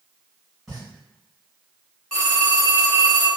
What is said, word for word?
(no speech)